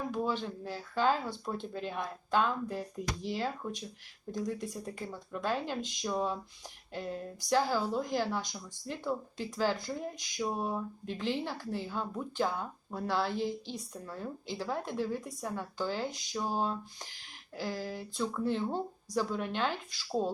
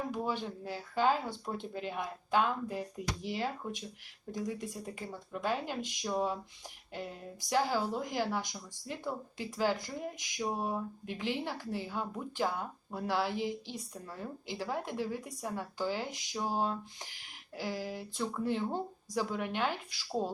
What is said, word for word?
Боже, нехай Господь оберігає там, де ти є. Хочу поділитися таким откровенням, що е, вся геологія нашого світу підтверджує, що біблійна книга «Буття», вона є істинною. І давайте дивитися на те, що е, цю книгу забороняють в школу.